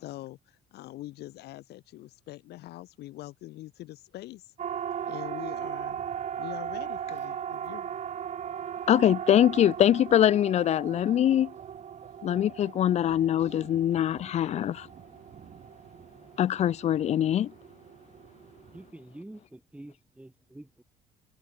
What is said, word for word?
So uh, we just ask that you respect the house. We welcome you to the space, and we are we are ready for you. Okay, thank you. Thank you for letting me know that. Let me let me pick one that I know does not have a curse word in it. You can use the piece as legal.